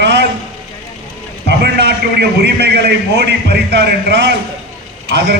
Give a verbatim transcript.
தமிழ்நாட்டுடைய உரிமைகளை மோடி பறித்தார் என்றால் அதற்கு